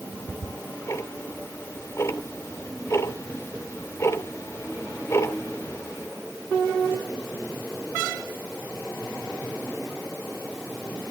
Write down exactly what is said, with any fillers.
(no speech)